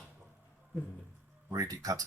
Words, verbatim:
Really cut